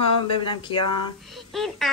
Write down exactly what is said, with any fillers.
ببینم کیا. این